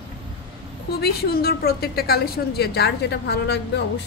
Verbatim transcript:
খুবই সুন্দর প্রত্যেকটা কালেকশন, যে যার যেটা ভালো লাগবে অবশ্যই